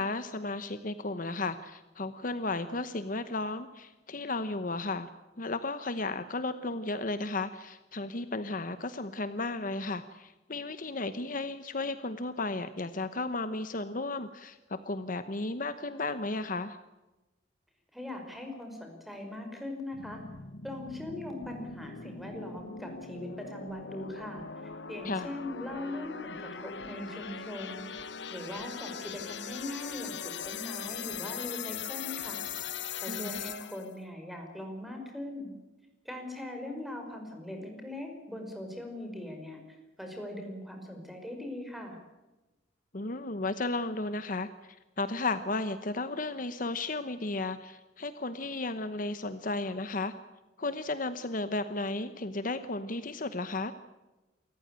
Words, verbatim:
สมาชิกในกลุ่มนะคะเขาเคลื่อนไหวเพื่อสิ่งแวดล้อมที่เราอยู่อะค่ะแล้วก็ขยะก็ลดลงเยอะเลยนะคะทั้งที่ปัญหาก็สำคัญมากเลยค่ะมีวิธีไหนที่ให้ช่วยให้คนทั่วไปอะอยากจะเข้ามามีส่วนร่วมกับกลุ่มแบบนี้มากขึ้นบ้างไหมอะคะถ้าอยากให้คนสนใจมากขึ้นนะคะลองเชื่อมโยงปัญหาสิ่งแวดล้อมกับชีวิตประจำวันดูค่ะอย่างเช่นค่ะเล่าเรื่องผลกระทบในชุมชนหรือว่าจัดกิจกรรมง่ายๆอย่างปลูกต้นไม้หรือว่ารีไซเคิลค่ะจะช่วยให้คนเนี่ยอยากลองมากขึ้นการแชร์เรื่องราวความสำเร็จเล็กๆบนโซเชียลมีเดียเนี่ยก็ช่วยดึงความสนใจได้ดีค่ะ อืมไว้จะลองดูนะคะแล้วถ้าหากว่าอยากจะเล่าเรื่องในโซเชียลมีเดียให้คนที่ยังลังเลสนใจอะนะคะควรที่จะนำเสนอแบบไหนถึงจะได้ผลดีที่สุดล่ะคะ